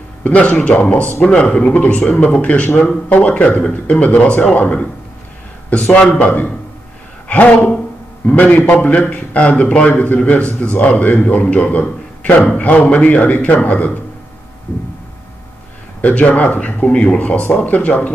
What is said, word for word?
بدناش نرجع النص، قلنا نعرف انه بدرسوا اما فوكيشنال او اكاديميك، اما دراسي او عملي. السؤال اللي بعديه How many public and private universities are there in Jordan؟ كم؟ how many يعني كم عدد؟ الجامعات الحكومية والخاصة بترجع